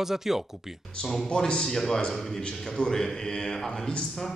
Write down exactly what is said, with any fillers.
Cosa ti occupi? Sono un policy advisor, quindi ricercatore e analista